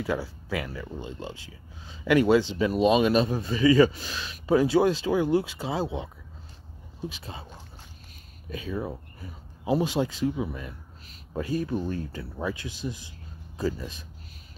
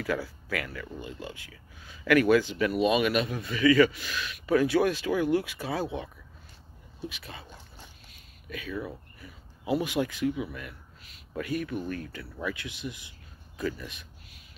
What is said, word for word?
You got a fan that really loves you. Anyway, this has been long enough of a video, but enjoy the story of Luke Skywalker. Luke Skywalker, a hero, almost like Superman, but he believed in righteousness, goodness,